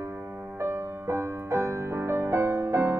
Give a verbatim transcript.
(no speech)